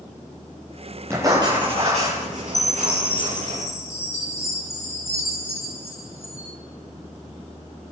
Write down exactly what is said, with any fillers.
(no speech)